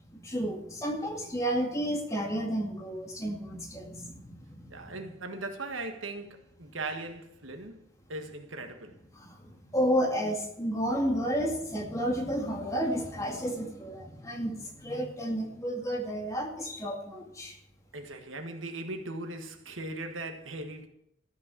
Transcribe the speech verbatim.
True, sometimes reality is scarier than ghosts and monsters. Yeah, and I mean that's why I think Gallian Flynn is incredible. O S. Gone Girl is psychological horror disguised as a thriller, and the script and the vulgar dialogue is top notch. Exactly. I mean the Amy Toon is scarier than any